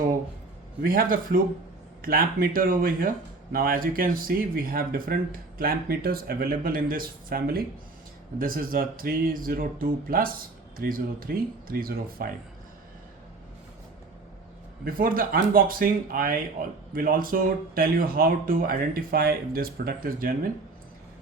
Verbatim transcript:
So we have the Fluke clamp meter over here. Now as you can see, we have different clamp meters available in this family. This is the three oh two plus, three oh three, three oh five. Before the unboxing, I will also tell you how to identify if this product is genuine.